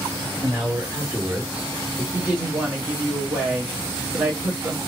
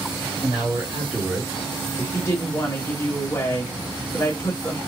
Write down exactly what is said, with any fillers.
an hour afterwards, if he didn't want to give you away, but I put some